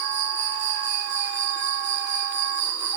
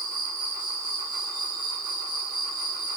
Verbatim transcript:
(no speech)